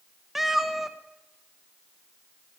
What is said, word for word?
(no speech)